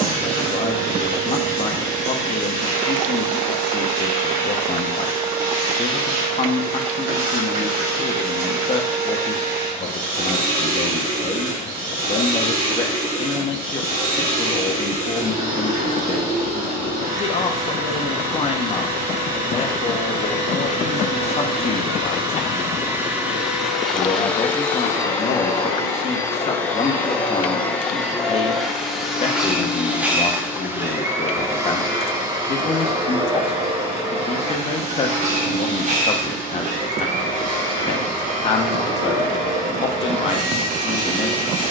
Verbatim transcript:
So I would say not like popular, but something that people see as like what one like. This is a fun activity when you're a kid, and that's what is what the point of the game is playing. When that is correct, you know, make your picture or inform students to say, is it also getting a prime mark? Therefore, everything that is touching it are attacking it. So I've always wanted to know if you could see such wonderful cards and play better with them if you ask two players to a bigger battle. Difference in cost. If you say no purchase, more than discovery has attacking. Hand turn. Often I see the negative.